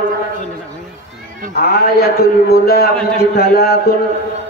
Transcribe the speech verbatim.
Ayatul munafiqi thalathun